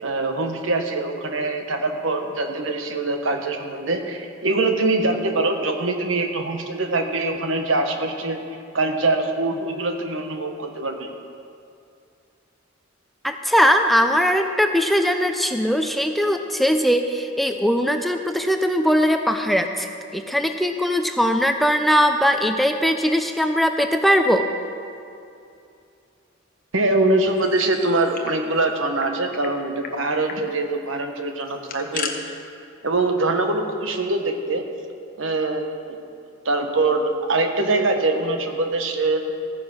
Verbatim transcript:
আ homestay আছে ওখানে থাকার পর জানতে পেরেছি ওদের কালচার সম্বন্ধে। এগুলো তুমি জানতে পারো যখনই তুমি একটা হোমস্টেতে থাকবে ওখানের যে আশপাশের কালচার, ফুড ওইগুলো তুমি অনুভব করতে পারবে। আচ্ছা, আমার আরেকটা বিষয় জানার ছিল, সেইটা হচ্ছে যে এই অরুণাচল প্রদেশে তুমি বললে যে পাহাড় আছে, তো এখানে কি কোনো ঝর্ণা টর্ণা বা এই টাইপের জিনিস কি আমরা পেতে পারবো? হ্যাঁ, অরুণাচল প্রদেশে তোমার অনেকগুলা ঝর্ণা আছে কারণ এটা পাহাড় অঞ্চল যেহেতু পাহাড় অঞ্চলের ঝর্ণা তো থাকবেই এবং ঝর্ণাগুলো খুবই সুন্দর দেখতে। আহ, তারপর আরেকটা জায়গা আছে অরুণাচল প্রদেশে